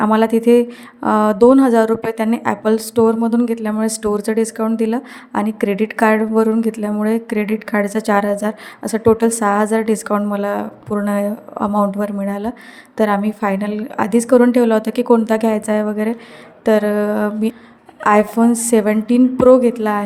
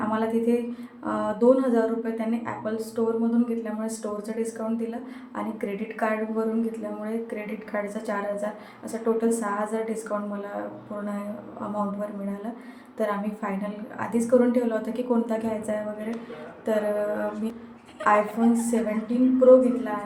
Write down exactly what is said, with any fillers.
आम्हाला तिथे दोन हजार रुपये त्यांनी ॲपल स्टोअरमधून घेतल्यामुळे स्टोअरचं डिस्काउंट दिलं आणि क्रेडिट कार्डवरून घेतल्यामुळे क्रेडिट कार्डचं चार हजार असं टोटल सहा हजार डिस्काउंट मला पूर्ण अमाऊंटवर मिळालं. तर आम्ही फायनल आधीच करून ठेवलं होतं की कोणता घ्यायचा आहे वगैरे. तर मी आयफोन सेवन्टीन प्रो घेतला आहे.